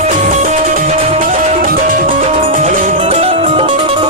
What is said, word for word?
(no speech)